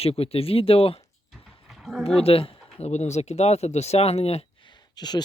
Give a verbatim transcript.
Очікуйте відео, буде, будемо закидати, досягнення чи щось